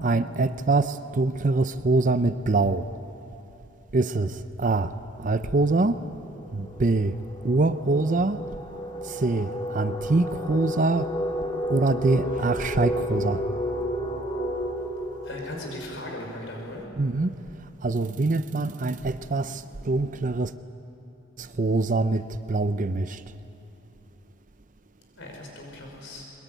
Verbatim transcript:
Ein etwas dunkleres Rosa mit Blau. Ist es A. Altrosa, B. Urrosa, C. Antikrosa oder D. Archaikrosa? Äh, kannst du die Frage nochmal wiederholen? Mhm. Also wie nennt man ein etwas dunkleres Rosa mit Blau gemischt? Ein etwas dunkleres